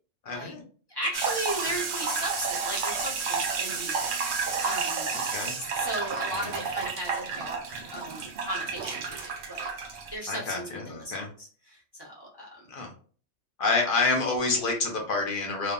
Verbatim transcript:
Like, Alright. actually, there's these substance, like there's substance in music. Um, Okay. so a lot of it kind of has a dark um, connotation, but there's I got substance you. within the Okay. songs. So, um, Oh. I I am always late to the party in a real